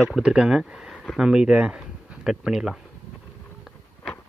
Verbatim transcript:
கொடுத்துருக்காங்க. நம்ம இதை கட் பண்ணிடலாம்.